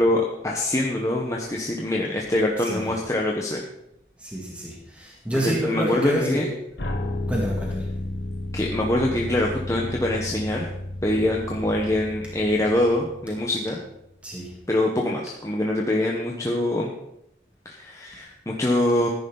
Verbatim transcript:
haciéndolo más que decir, miren, este cartón sí. me muestra lo que soy. Sí, sí, sí. Yo Porque sí. Me acuerdo que... que cuéntame, cuéntame. Que me acuerdo que, claro, justamente para enseñar, pedían como alguien eh, graduado de música, sí. pero poco más. Como que no te pedían mucho... mucho